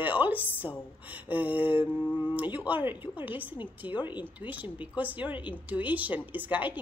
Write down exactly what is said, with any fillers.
Also, um, you are you are listening to your intuition, because your intuition is guiding